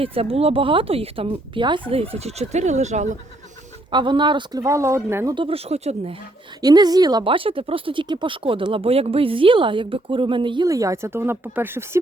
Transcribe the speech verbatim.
Було багато, їх там п'ять, здається, чи чотири лежало. А вона розклювала одне. Ну, добре ж хоч одне. І не з'їла, бачите, просто тільки пошкодила. Бо якби з'їла, якби кури в мене їли яйця, то вона, по-перше, всі